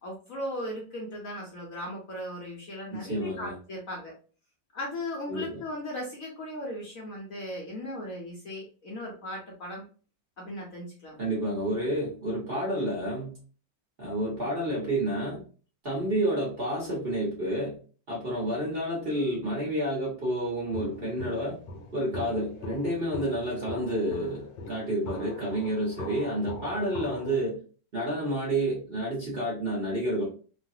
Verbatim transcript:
அவ்ளோ இருக்குன்ட்டு தான் நான் சொல்லுவேன். கிராமப்புற ஒரு விஷயம்லாம் நெறையவே நிச்சயமாங்க. காமிச்சிருப்பாங்க. அது உங்களுக்கு கண்டிப்பா. வந்து ரசிக்கக்கூடிய ஒரு விஷயம் வந்து என்ன ஒரு இசை? என்ன ஒரு பாட்டு, படம் அப்படின்னு நான் தெரிஞ்சுக்கலாமா? கண்டிப்பாங்க. ஒரு ஒரு பாடல்ல அ ஒரு பாடல் எப்படின்னா, தம்பியோட பாச பிணைப்பு, அப்புறம் வருங்காலத்தில் மனைவியாக போகும் ஒரு பெண்ணோட ஒரு காதல். ரெண்டுமே வந்து நல்லா கலந்து காட்டியிருப்பாரு கவிஞரும் சரி, அந்த பாடல்ல வந்து நடனமாடி நடிச்சு காட்டின நடிகர்களும்.